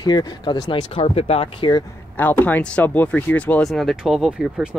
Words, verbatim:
here. Got this nice carpet back here. Alpine subwoofer here, as well as another twelve volt for your personal